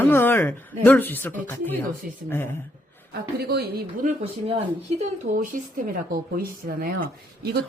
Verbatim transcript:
방을 네. 넣을 수 있을 것 네, 같아요. 충분히 넣을 수 있습니다. 네. 아 그리고 이 문을 보시면 히든 도어 시스템이라고 보이시잖아요. 이것도